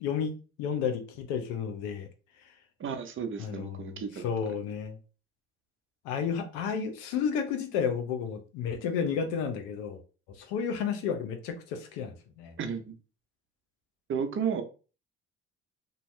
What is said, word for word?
読み読んだり聞いたりするので、ああ、そうですあか。僕もの聞いたことあそうります。ね、ああいうはああいう数学自体は僕もめちゃくちゃ苦手なんだけど、そういう話はめちゃくちゃ好きなんですよね。で僕も